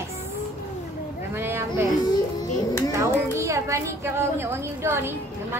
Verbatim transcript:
Yang mana yang best? Tahu dia apa ni kalau punya orang Yudo ni? Memang